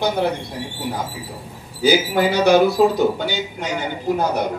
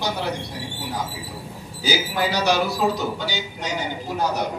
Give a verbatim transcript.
पंधरा दिवसांनी पुन्हा पितो, एक महिना दारू सोडतो पण एक महिन्याने पुन्हा दारू.